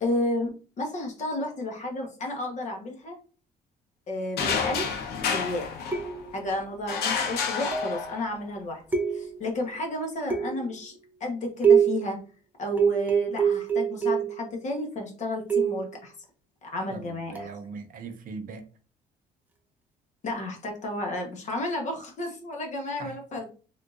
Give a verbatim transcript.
آآ مثلًا هاشتغل لوحدي بحاجة أنا أقدر أعملها آآ من الألف للياء، حاجة أنا أقدر أعملها من الألف للياء خلاص أنا أعملها لوحدي، لكن حاجة مثلًا أنا مش قد كده فيها أو لأ هاحتاج مساعدة حد تاني، فاشتغل teamwork أحسن، عمل طب جماعي لو أحسن. من الألف للباء؟ لأ هاحتاج طبعًا مش هاعملها بقى خالص ولا جماعي ولا فَرْد.